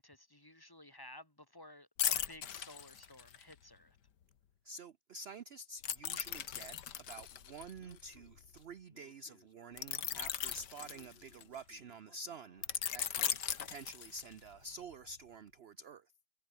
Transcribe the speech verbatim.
scientists usually have before a big solar storm hits Earth? So, scientists usually get about one to three days of warning after spotting a big eruption on the sun that could potentially send a solar storm towards Earth.